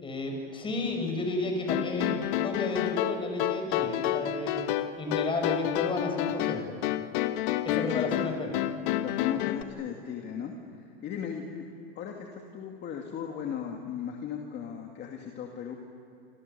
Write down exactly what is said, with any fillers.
Eh, sì, yo diría que también copia de su personalidad y innegable, pero al cien por ciento. Esa preparación es buena. La leche de tigre, ¿no? Y dime, ahora que estás tú por el sur, bueno, me imagino que has visitado Perú.